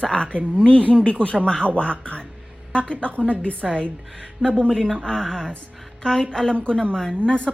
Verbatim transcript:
sa akin ni hindi ko siya mahawakan. Bakit ako nag-decide na bumili ng ahas kahit alam ko naman na sa